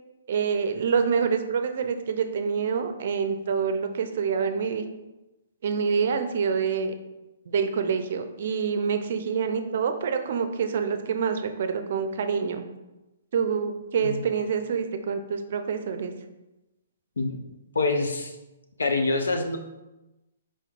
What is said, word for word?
eh, los mejores profesores que yo he tenido en todo lo que he estudiado en mi, vi- en mi vida han sido de, del colegio y me exigían y todo, pero como que son los que más recuerdo con cariño. ¿Tú qué experiencias tuviste con tus profesores? Pues cariñosas, no,